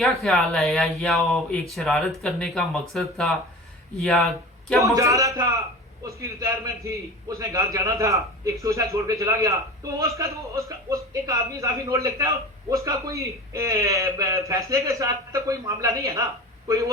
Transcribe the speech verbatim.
क्या ख्याल है, या, या एक शरारत करने का मकसद था, या क्या वो मकसद? जा रहा था, उसकी रिटायरमेंट थी, उसने घर जाना था, एक शोशा छोड़ के चला गया, तो उसका तो उसका उस एक आदमी इजाफी नोट लिखता है, उसका कोई ए, फैसले के साथ तो कोई मामला नहीं है ना, कोई